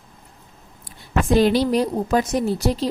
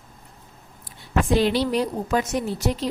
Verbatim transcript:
श्रेणी में ऊपर से नीचे की